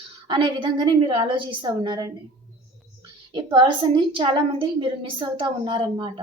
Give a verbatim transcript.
అనే విధంగానే మీరు ఆలోచిస్తూ ఉన్నారండి. ఈ పర్సన్ని చాలామంది మీరు మిస్ అవుతూ ఉన్నారనమాట.